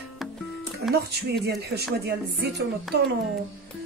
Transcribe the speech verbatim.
ناخذ شويه ديال الحشوه ديال الزيتون والطون